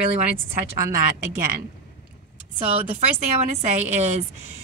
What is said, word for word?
really wanted to touch on that again. So the first thing I want to say is